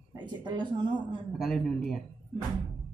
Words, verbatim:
Cek telus ngono. Kalian undi ya.